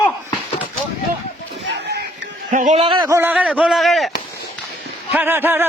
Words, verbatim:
ခေါ်လာခဲ့ခေါ်လာခဲ့ခေါ်လာခဲ့ထထထထ